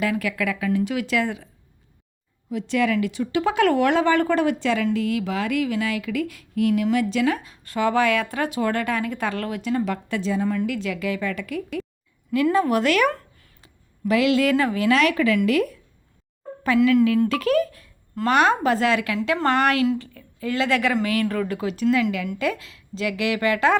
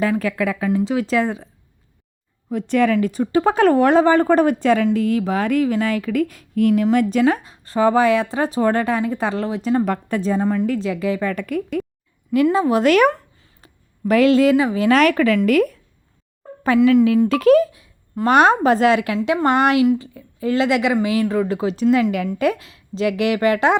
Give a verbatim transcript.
దానికి ఎక్కడెక్కడి నుంచి వచ్చారు వచ్చారండి చుట్టుపక్కల ఊళ్ళ వాళ్ళు కూడా వచ్చారండి. ఈ భారీ వినాయకుడి ఈ నిమజ్జన శోభాయాత్ర చూడటానికి తరలి వచ్చిన భక్త జనమండి జగ్గయ్యపేటకి. నిన్న ఉదయం బయలుదేరిన వినాయకుడండి పన్నెండింటికి మా బజార్కి అంటే మా ఇంటి ఇళ్ళ దగ్గర మెయిన్ రోడ్డుకి వచ్చిందండి. అంటే జగ్గయ్యపేట